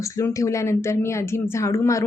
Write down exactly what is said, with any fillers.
उचलून ठेवल्यानंतर मी आधी झाडू मारून